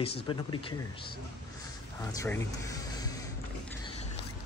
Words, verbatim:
But nobody cares. Oh, it's raining.